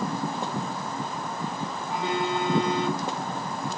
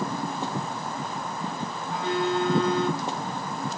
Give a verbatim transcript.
(no speech)